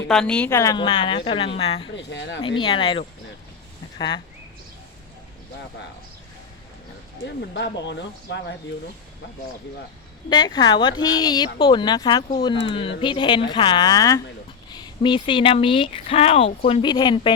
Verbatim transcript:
ตอนนี้กำลังมานะกำลังมาไม่มีอะไรหรอกนะคะบ้าเปล่าเนี่ยมันบ้าบอเนาะบ้าไปดิวเนาะบ้าบอพี่ว่าได้ข่าวว่าที่ญี่ปุ่นนะคะคุณพี่เทนขามีซีนามิเข้าคุณพี่เทนเป็น